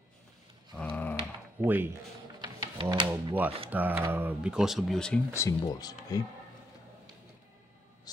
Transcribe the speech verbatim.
uh, way of what uh, because of using symbols. Okay.